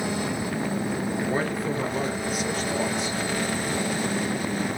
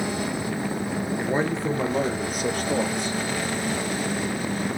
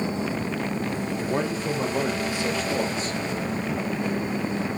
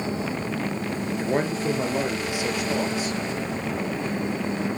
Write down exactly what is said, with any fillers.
Why do you fill my mind with such thoughts?